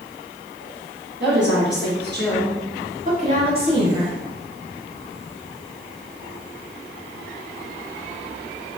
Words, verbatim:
No desire to stay with Jo. What could Alex see in her?